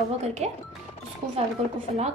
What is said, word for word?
वो करके उसको फेविकोल को फैला